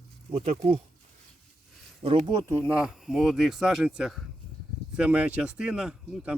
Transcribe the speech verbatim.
отаку роботу на молодих саджанцях. Це моя частина. Ну, там